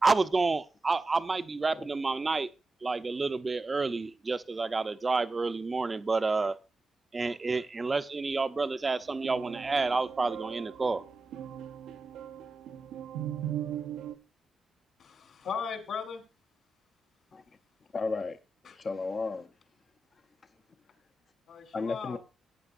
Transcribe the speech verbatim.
I was going, I, I might be wrapping up my night like a little bit early just because I got to drive early morning. But uh, and it, unless any of y'all brothers had something y'all want to add, I was probably going to end the call. All right, brother. All right. Shalom. All right, shalom.